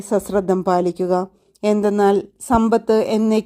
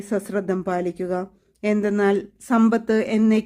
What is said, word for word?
സശ്രദ്ധം പാലിക്കുക. എന്തെന്നാൽ സമ്പത്ത് എന്നേക്കും